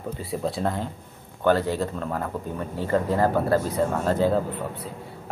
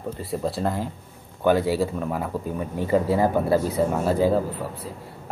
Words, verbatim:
तो इससे बचना है। कॉलेज आएगा तो मनमाना आपको पेमेंट नहीं कर देना है। पंद्रह बीस हज़ार मांगा जाएगा बस आपसे।